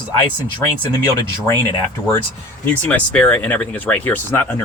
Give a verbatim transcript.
ice and drinks and then be able to drain it afterwards. You can see my spare and everything is right here, so it's not under